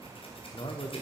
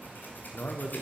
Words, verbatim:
Normal